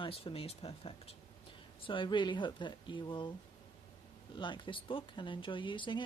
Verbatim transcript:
size for me is perfect. So I really hope that you will like this book and enjoy using it.